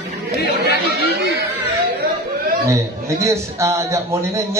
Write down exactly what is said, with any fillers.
Nih, niki uh, ajak mon ini